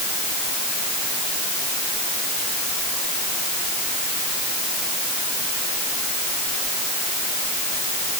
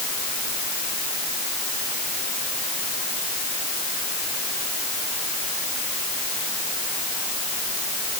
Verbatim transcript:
(no speech)